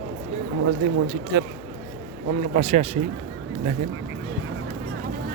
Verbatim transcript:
আমরা যদি মসজিদটার অন্য পাশে আসি, দেখেন